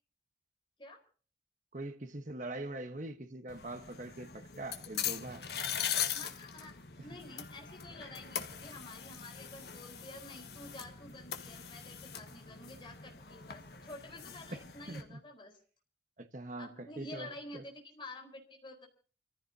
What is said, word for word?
क्या? कोई किसी से लड़ाई वड़ाई हुई, किसी का बाल पकड़ के पटका एक दो बार? हाँ हाँ, नहीं नहीं, ऐसी कोई लड़ाई नहीं होती हमारी। हमारी अगर बोल दिया नहीं तू जा, तू गंदी है, मैं तेरे से बात नहीं करूंगी, जा कटकी। बस छोटे में तो पहले इतना ही होता था बस। अच्छा हाँ, अब कट्टी ये तो। लड़ाई नहीं होती थी कि मारम पिट्टी पे उतर।